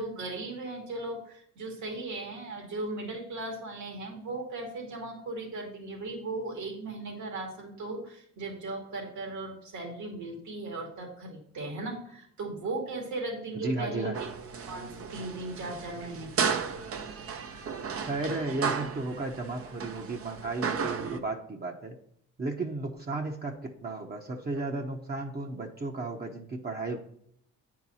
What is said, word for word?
गरीब हैं चलो जो सही है, जो मिडल क्लास वाले हैं वो कैसे जमाखोरी कर देंगे भई, वो एक महीने का राशन तो जब जॉब कर कर और सैलरी मिलती है और तब खरीदते हैं, है ना? तो वो कैसे रख देंगे जी हाँ, जी पहले हाँ। दिन पाँच से तीन दिन, चार चार महीने का? खैर यह सब तो होगा, जमाखोरी होगी, महंगाई होगी, वो तो बात की बात है। लेकिन नुकसान इसका कितना होगा? सबसे ज्यादा नुकसान तो उन बच्चों का होगा जिनकी पढ़ाई